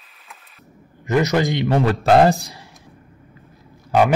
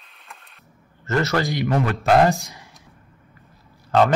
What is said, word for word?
Je choisis mon mot de passe. Alors,